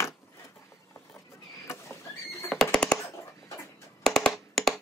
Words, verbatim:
(no speech)